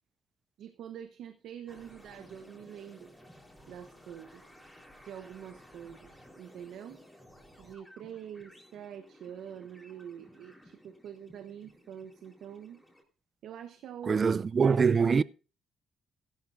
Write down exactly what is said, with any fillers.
De quando eu tinha três anos de idade, eu me lembro das coisas, de algumas coisas, entendeu? De três, sete anos e, e, tipo, coisas da minha infância. Então, eu acho que é o, Coisas boas e ruins.